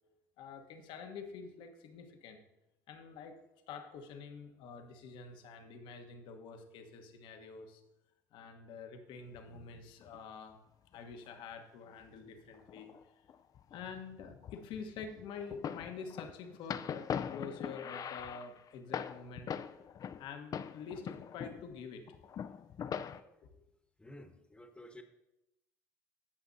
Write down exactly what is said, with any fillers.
uh, can suddenly feel like significant, and like start questioning uh, decisions and imagining the worst cases scenarios, and uh, replaying the moments uh, I wish I had to handle differently. And uh, it feels like my mind is searching for closure at the exact moment I'm least equipped to give it. Hmm, your project